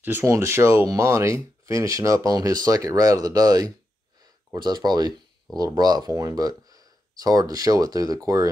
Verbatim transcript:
Just wanted to show Monty finishing up on his second rat of the day. Of course, that's probably a little bright for him, but it's hard to show it through the aquarium.